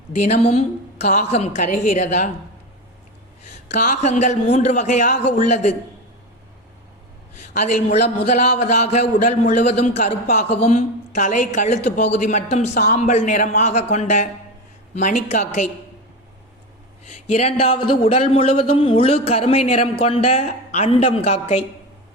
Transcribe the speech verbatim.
தினமும் காகம் கரைகிறதா? காகங்கள் மூன்று வகையாக உள்ளது. அதில் முல முதலாவதாக உடல் முழுவதும் கருப்பாகவும் தலை கழுத்து பகுதி மட்டும் சாம்பல் நிறமாக கொண்ட மணிக்காக்கை. இரண்டாவது உடல் முழுவதும் முழு கருமை நிறம் கொண்ட அண்டம் காக்கை.